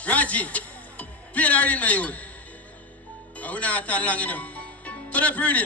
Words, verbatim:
Raji, play that in my youth. I will not talk long enough. To the freedom.